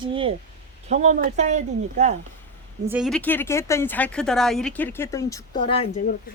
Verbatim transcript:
경험을 쌓아야 되니까 이제 이렇게 이렇게 했더니 잘 크더라, 이렇게 이렇게 했더니 죽더라, 이제 이렇게.